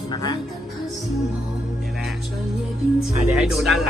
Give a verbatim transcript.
นะฮะนี่แหละเดี๋ยวให้ดูด้านหลัง